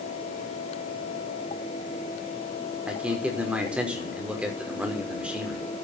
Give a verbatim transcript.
I can't give them my attention and look at the running of the machinery.